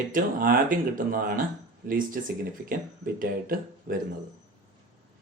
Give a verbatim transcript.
ഏറ്റവും ആദ്യം കിട്ടുന്നതാണ് ലീസ്റ്റ് സിഗ്നിഫിക്കൻറ്റ് ബിറ്റായിട്ട് വരുന്നത്.